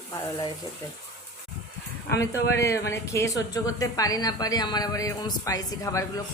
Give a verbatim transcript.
ভালো লাগে খেতে। আমি তো আবার মানে খেয়ে সহ্য করতে পারি না পারি, আমার আবার এরকম স্পাইসি খাবারগুলো